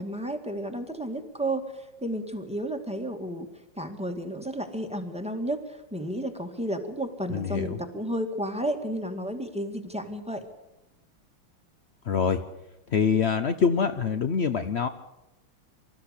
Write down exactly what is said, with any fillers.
mái, tại vì nó đang rất là nhức cơ. Thì mình chủ yếu là thấy, ừ, cả người thì nó cũng rất là ê ẩm và đau nhức. Mình nghĩ là có khi là cũng một phần là Mình do mình hiểu. tập cũng hơi quá đấy, thế nên là nó mới bị cái tình trạng như vậy. Rồi, thì, à, nói chung á, thì đúng như bạn nói